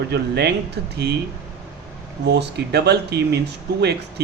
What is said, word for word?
और जो लेंथ थी वो उसकी डबल थी, मीन्स टू एक्स थी।